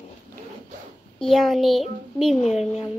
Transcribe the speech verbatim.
Yani bilmiyorum yani.